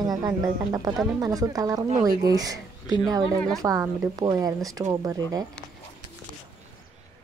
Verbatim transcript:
ഞങ്ങൾ കണ്ട് കണ്ടപ്പോൾ തന്നെ മനസ്സ് തളർന്നു പോയി ഗൈസ്. പിന്നെ അവിടെയുള്ള ഫാമിൽ പോയായിരുന്നു സ്ട്രോബെറിയുടെ.